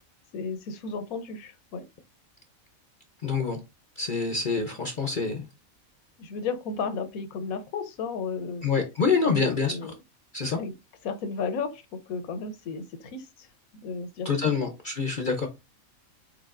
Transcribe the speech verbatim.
C'est c'est sous-entendu, ouais. Donc bon, c'est c'est franchement, c'est Je veux dire qu'on parle d'un pays comme la France, hein, heu, ouais, oui, non, bien bien heu, sûr, c'est ça. avec certaines valeurs, je trouve que quand même c'est c'est triste de se dire ça. Totalement, je suis je suis d'accord.